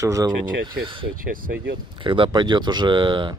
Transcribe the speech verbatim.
Уже, сейчас, сейчас, сейчас сойдет. Когда пойдет уже